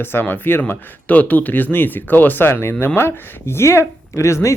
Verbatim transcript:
сама фірма, то тут різниці колосальної нема. Є різниця